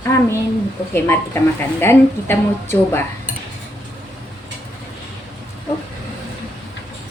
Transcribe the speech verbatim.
Amin. Oke, mari kita makan dan kita mau coba.